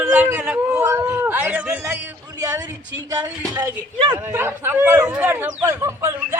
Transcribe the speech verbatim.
લાગે લખો I double લાગે પુલી આવેરી છીક આવેરી લાગે સંપલ ઉગાડ સંપલ સંપલ ઉગાડ